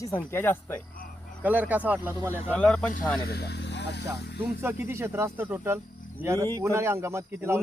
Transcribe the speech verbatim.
संख्या जास्त आहे. कलर कसा वाटला तुम्हाला? कलर पण छान आहे त्याचा. अच्छा, तुमचं किती क्षेत्र असतं टोटल उन्हाळी हंगामात? किती